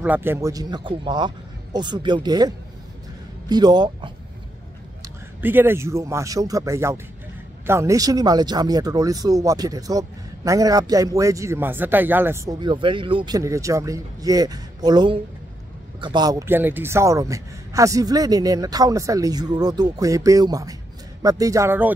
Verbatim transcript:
là biển bồi chín nó khủng mà ô su biểu thế bí đó bí cái này Euro mà sống thoát về giàu thì tao nation đi mà là Germany tôi đối số qua phiền thế số này cái cái biển bồi gì thì mà rất đại giá là số bí đó very low phiền này Germany ye bao lâu cái bao của biển này đi sau rồi mày Hasifle này này nó thao nó sẽ lấy Euro đó tụ khỏe bêu mà mày mà tây ra đó